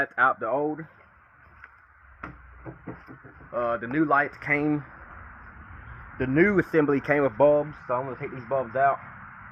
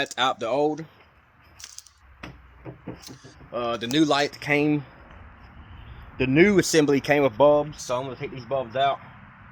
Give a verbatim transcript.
out the old. Uh, the new light came. The new assembly came with bulbs, so I'm gonna take these bulbs out.